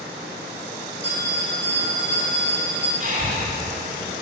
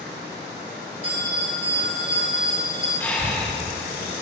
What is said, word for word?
(no speech)